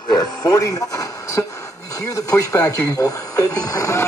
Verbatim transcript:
There, forty. So you hear the pushback. You